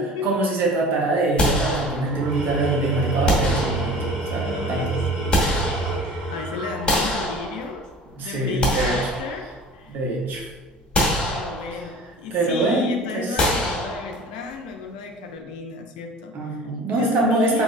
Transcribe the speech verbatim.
Como si se tratara de eso, como que te invitan a los demás para o sea, no tanto. Ahí se le dan los delirios. Sí, de hecho. Ah, bueno. Y pero sí, bueno, entonces es... lo de Beltrán, luego lo de Carolina, ¿cierto? Uh-huh. No, está muy, está